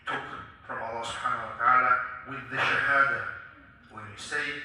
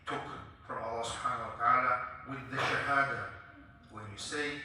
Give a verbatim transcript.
took from Allah subhanahu wa ta'ala with the shahada. When you say